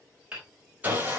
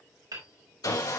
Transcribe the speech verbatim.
(no speech)